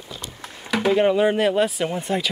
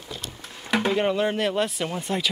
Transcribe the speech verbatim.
We're gonna learn that lesson once I turn.